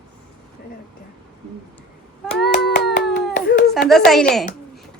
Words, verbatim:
സന്തോഷായില്ലേ?